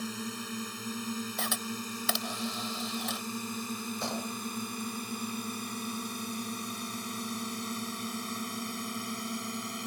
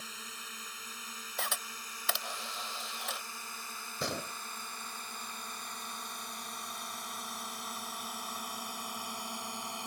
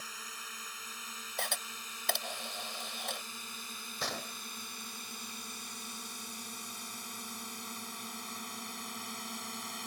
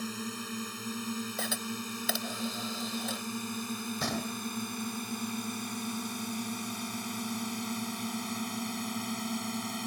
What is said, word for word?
(no speech)